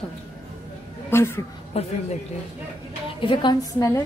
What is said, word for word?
Perfume perfume देख रहे हैं. If you can't smell it,